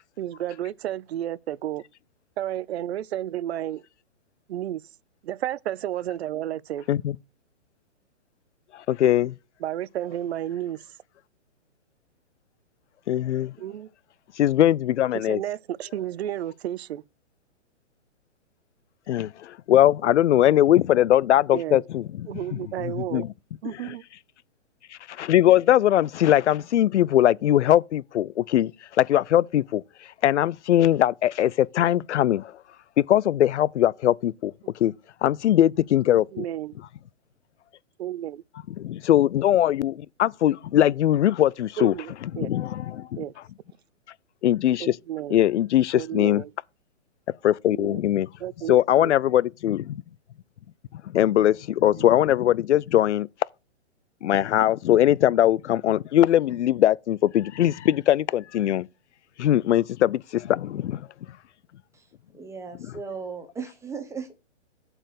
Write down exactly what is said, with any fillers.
She's graduated years ago. Current and recently, my niece. The first person wasn't a relative, Mhm. Okay. but recently my niece. Mm-hmm. Mm, She's going to become a She's a nurse. nurse. She is doing rotation. Mm. Well, I don't know. Anyway, wait for the doc- that Yes, doctor too. I will. Because that's what I'm seeing. Like I'm seeing people like you help people, okay? Like you have helped people, and I'm seeing that a- it's a time coming because of the help you have helped people. Okay, I'm seeing they're taking care of you. Amen. Amen. So don't worry. You as for like you reap what you sow Yes. Yes. in Jesus. Amen. Yeah, in Jesus' name, Amen. I pray for you. Amen. God So bless I want you. everybody to and bless you also. I want everybody just join my house. So anytime that will come on, you let me leave that thing for Pedro. Please, Pedro, can you continue? My sister, big sister. Yeah, so